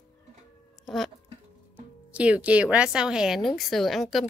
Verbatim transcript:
Đó. Chiều chiều ra sau hè nướng sườn ăn cơm